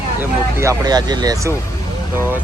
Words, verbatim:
એ મૂર્તિ આપણે આજે લેશું તો